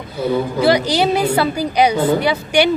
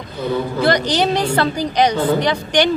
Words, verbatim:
Your aim is something else. We have ten